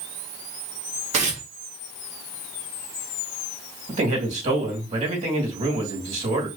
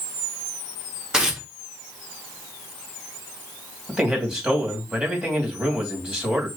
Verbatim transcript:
Nothing had been stolen, but everything in his room was in disorder.